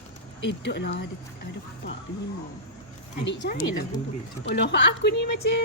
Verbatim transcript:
Eh, dok lah. Ada, ada pak ni. Adik jangan lah. Oh, aku ni macam